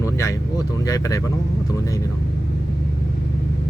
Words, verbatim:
ถนนใหญ่โอ้ถนนใหญ่ไปไหนปะเนาะถนนใหญ่นี่เนาะ